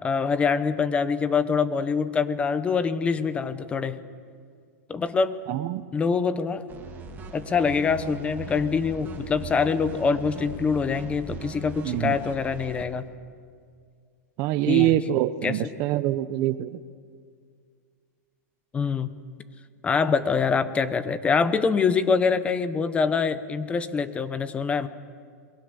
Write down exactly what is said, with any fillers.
अ, हरियाणवी पंजाबी के बाद थोड़ा बॉलीवुड का भी डाल दो और इंग्लिश भी डाल दो थोड़े, तो मतलब हाँ लोगों को थोड़ा अच्छा लगेगा सुनने में, कंटिन्यू मतलब सारे लोग ऑलमोस्ट इंक्लूड हो जाएंगे, तो किसी का कुछ हम्म, शिकायत वगैरह नहीं रहेगा हाँ यही है कि तो कैसे। अच्छा है लोगों के लिए फिर। हम्म। आप बताओ यार, आप क्या कर रहे थे? आप भी तो म्यूजिक वगैरह का ये बहुत ज्यादा इंटरेस्ट लेते हो, मैंने सुना है।